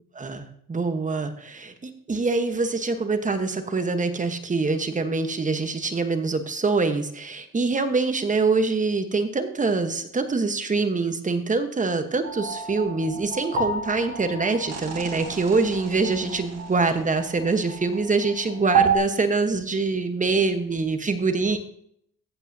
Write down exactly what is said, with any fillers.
Hã, boa. E e aí você tinha comentado essa coisa, né, que acho que antigamente a gente tinha menos opções, e realmente, né, hoje tem tantas tantos streamings, tem tanta tantos filmes, e sem contar a internet também, né, que hoje em vez de a gente guardar cenas de filmes, a gente guarda cenas de meme, figurinha.